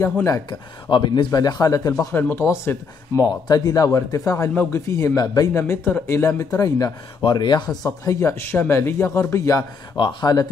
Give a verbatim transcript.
هناك. وبالنسبة لحالة البحر المتوسط معتدلة وارتفاع الموج فيه ما بين متر إلى مترين، والرياح السطحية الشمالية غربية، وحالة